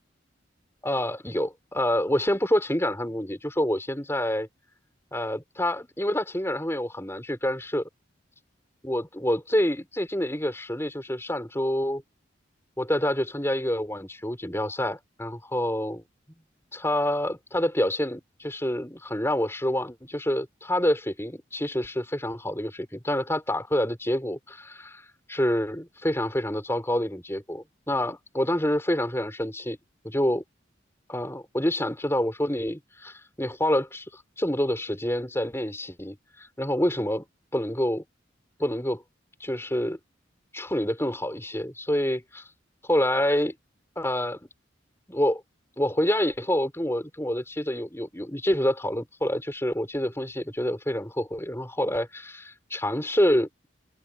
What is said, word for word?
呃，有，呃，我先不说情感上的问题，就说我现在，呃，他因为他情感上面我很难去干涉。我我最最近的一个实例就是上周，我带他去参加一个网球锦标赛，然后他他的表现就是很让我失望，就是他的水平其实是非常好的一个水平，但是他打出来的结果是非常非常的糟糕的一种结果。那我当时非常非常生气，我就呃我就想知道，我说你你花了这这么多的时间在练习，然后为什么不能够不能够就是处理的更好一些？所以后来呃我我回家以后跟我跟我的妻子有有有接触的讨论，后来就是我妻子分析，我觉得非常后悔，然后后来尝试